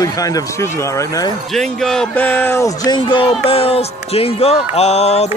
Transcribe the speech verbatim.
What kind of shoes you want right now? Jingle bells, jingle bells, jingle all the